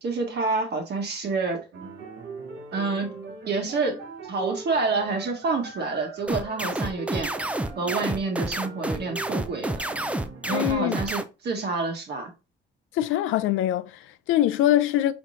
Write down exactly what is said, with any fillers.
就是他好像是，嗯，也是逃出来了还是放出来了，结果他好像有点和外面的生活有点脱轨了，然后他好像是自杀了，是吧？自杀了好像没有，就你说的是